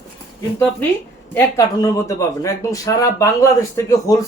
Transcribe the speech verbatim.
কিন্তু আপনি এক কার্টুনের মধ্যে পাবেন। একদম সারা বাংলাদেশ থেকে হোলসেল